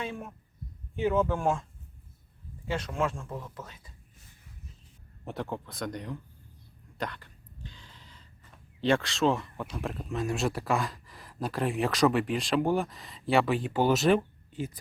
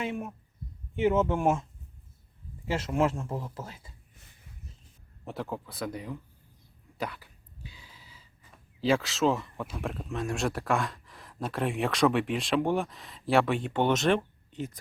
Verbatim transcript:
Маємо і робимо таке, що можна було полити. Отако посадив. Так. Якщо, от, наприклад, в мене вже така на краю, якщо би більше була, я би її положив і